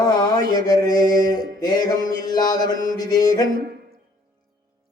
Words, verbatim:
நாயகர் தேகம் இல்லாதவன் விவேகன்,